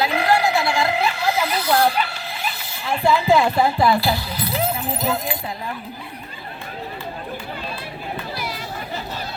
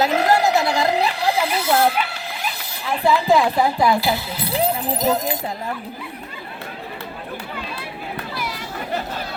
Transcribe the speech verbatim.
Niliona kana karne acha Mungu hapo. Asante, asante, asante. Namupokea salamu.